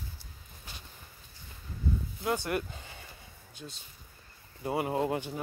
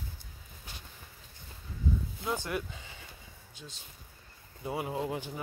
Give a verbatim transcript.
That's it. Just doing a whole bunch of